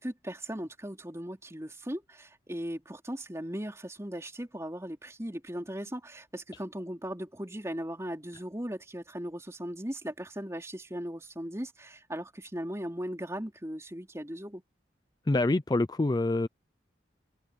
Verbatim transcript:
peu de personnes, en tout cas autour de moi, qui le font et pourtant c'est la meilleure façon d'acheter pour avoir les prix les plus intéressants. Parce que quand on compare deux produits, il va y en avoir un à deux euros, l'autre qui va être à un euro soixante-dix. La personne va acheter celui à un euro soixante-dix alors que finalement il y a moins de grammes que celui qui est à deux euros. Bah oui, pour le coup, heu